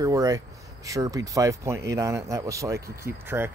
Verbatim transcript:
where I Sharpied five point eight on it. That was so I could keep track